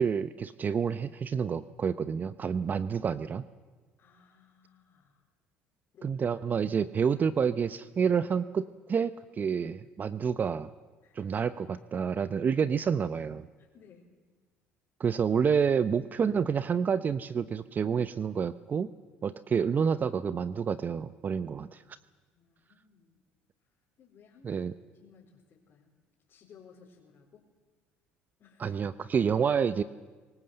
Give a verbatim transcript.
계속 제공을 해, 해주는 거, 거였거든요. 가- 만두가 아니라. 아, 네. 근데 아마 이제 배우들과에게 상의를 한 끝에 그게 만두가 좀 나을 것 같다라는 의견이 있었나 봐요. 네. 그래서 원래 목표는 그냥 한 가지 음식을 계속 제공해 주는 거였고, 어떻게 의논하다가 그 만두가 되어 버린 것 같아요. 음. 근데 왜 한 가지 네, 음식만 줬을까요? 지겨워서 죽으라고? 아니요. 그게 영화에 이제